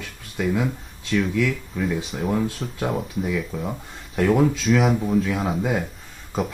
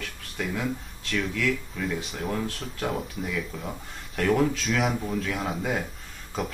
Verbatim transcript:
싶을 때는 지우기, 분이 되겠습니다. 이건 숫자 버튼 되겠고요. 자, 이건 중요한 부분 중에 하나인데,